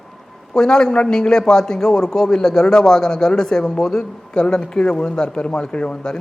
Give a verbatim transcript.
கொஞ்ச நாளைக்கு முன்னாடி நீங்களே பார்த்தீங்க, ஒரு கோவிலில் கருட வாகனம் கருட சேவும் போது கருடன் கீழே விழுந்தார், பெருமாள் கீழே விழுந்தார்.